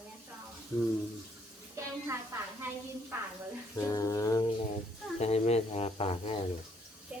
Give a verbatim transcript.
อืมแกงทาปากให้ยืนปากเลยอ๋อจะให้แม่ทาปากให้หรอแก